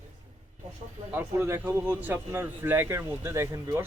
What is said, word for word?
আর পুরো দেখাবো হচ্ছে আপনার ব্ল্যাক এর মধ্যে, দেখেন ভিউয়ার্স